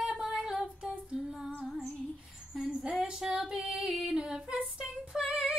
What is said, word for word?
where my love does lie, and there shall be no resting place.